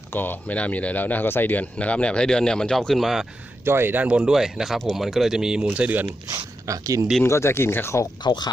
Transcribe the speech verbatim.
ก็ไม่น่ามีอะไรแล้วนะก็ไส้เดือนนะครับเนี่ยไส้เดือนเนี่ยมันชอบขึ้นมาย่อยด้านบนด้วยนะครับผมมันก็เลยจะมีมูลไส้เดือนอ่ะกลิ่นดินก็จะกลิ่นขาว